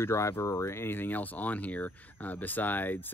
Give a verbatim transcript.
screwdriver or anything else on here uh, besides